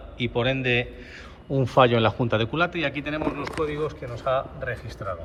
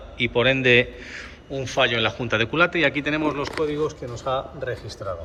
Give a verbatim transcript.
y por ende un fallo en la junta de culata, y aquí tenemos los códigos que nos ha registrado.